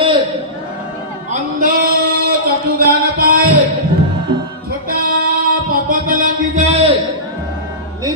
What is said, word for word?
अंध चक्षु ज्ञान पाए छोटा पापा तला की जाए।